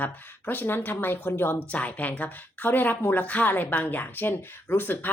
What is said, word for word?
ครับเพราะฉะนั้นทำไมคนยอมจ่ายแพงครับเขาได้รับมูลค่าอะไรบางอย่างเช่นรู้สึก